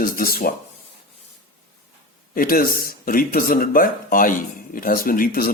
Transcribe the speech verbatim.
is this one. It is represented by I. It has been represented